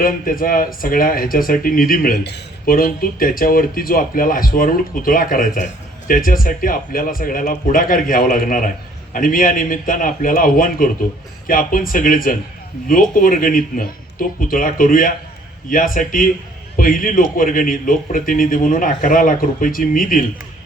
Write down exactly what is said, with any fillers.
त्याचा सगळ्या ह्याच्यासाठी निधी मिळेल, परंतु त्याच्यावरती जो आपल्याला अश्वारूढ पुतळा करायचा आहे त्याच्यासाठी आपल्याला सगळ्याला पुढाकार घ्यावा लागणार आहे. आणि मी या निमित्तानं आपल्याला आव्हान करतो की आपण सगळेजण लोकवर्गणीतनं तो पुतळा करूया. यासाठी पहिली लोकवर्गणी लोकप्रतिनिधी म्हणून अकरा लाख रुपयाची मी देईल.